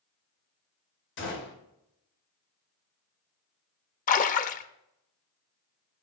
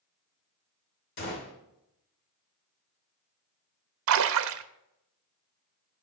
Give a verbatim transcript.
(no speech)